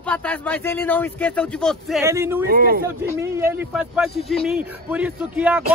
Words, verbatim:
pra trás, mas ele não esqueceu de você. Ele não esqueceu hum. de mim e ele faz parte de mim. Por isso que agora